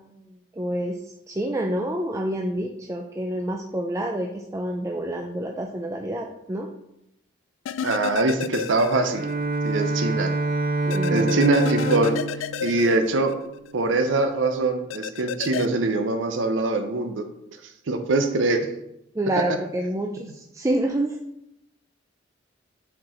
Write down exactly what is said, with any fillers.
Pues China, ¿no? Habían dicho que era el más poblado y que estaban regulando la tasa de natalidad, ¿no? Ah, viste que estaba fácil. Sí, es China. Es China y, por, y de hecho, por esa razón es que el chino es el idioma más hablado del mundo. ¿Lo puedes creer? Claro, porque hay muchos chinos.